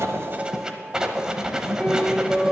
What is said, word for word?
(no speech)